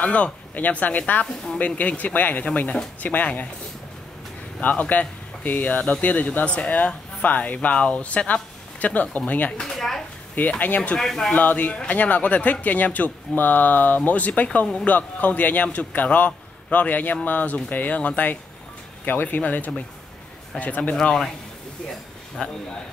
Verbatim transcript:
Sẵn rồi, anh em sang cái tab bên cái hình chiếc máy ảnh này cho mình này, chiếc máy ảnh này. Đó, ok. Thì đầu tiên thì chúng ta sẽ phải vào setup chất lượng của một hình ảnh. Thì anh em chụp L thì anh em nào có thể thích thì anh em chụp uh, mỗi JPEG không cũng được, không thì anh em chụp cả RAW. RAW thì anh em uh, dùng cái ngón tay kéo cái phím này lên cho mình và chuyển sang bên RAW này. Đó.